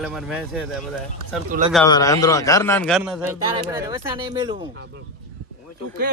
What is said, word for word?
અમાર મે છે તે બધા સર તું લગાવે આંધરો ઘર ના ઘર ના સર તારે પેલા વસા ને મેલું હું તું